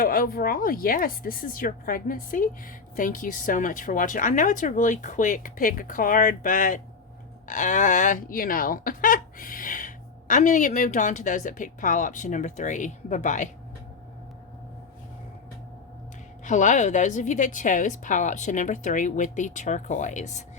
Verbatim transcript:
So overall, yes, this is your pregnancy. Thank you so much for watching. I know it's a really quick pick a card, but, uh, you know. I'm going to get moved on to those that picked pile option number three. Bye-bye. Hello, those of you that chose pile option number three with the turquoise.